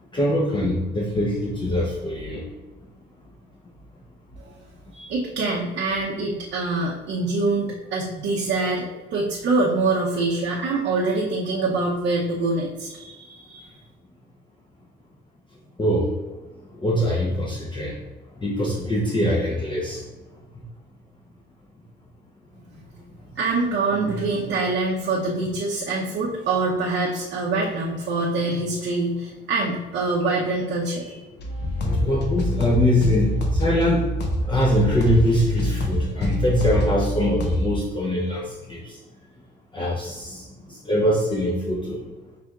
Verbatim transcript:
Travel can definitely do that for you. It can, and it uh, engendered a desire to explore more of Asia. I'm already thinking about where to go next. Oh, what are you considering? The possibilities are endless. I'm torn between Thailand for the beaches and food, or perhaps uh, Vietnam for their history and uh, vibrant culture. Well, both are amazing. Thailand has incredible street food, and Vietnam has some of the most stunning landscapes I have s- ever seen in photo.